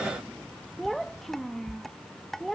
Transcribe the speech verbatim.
Your turn.